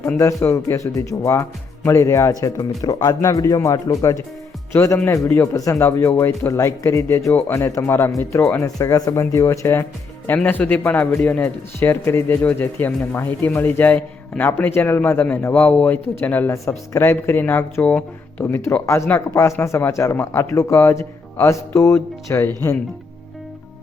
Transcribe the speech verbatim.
પંદરસો રૂપિયા સુધી જોવા મળી રહ્યા છે। તો મિત્રો આજના વિડીયોમાં આટલું જ। જો તમને વિડીયો પસંદ આવ્યો હોય તો લાઇક કરી દેજો અને તમારા મિત્રો અને સગા સંબંધીઓ છે એમને સુધી પણ આ વિડીયોને શેર કરી દેજો, જેથી અમને માહિતી મળી જાય। અને આપણી ચેનલમાં તમે નવા હોય તો ચેનલને સબસ્ક્રાઈબ કરી નાખજો। તો મિત્રો આજના કપાસના સમાચારમાં આટલું જ। અસ્તુ, જય હિન્દ।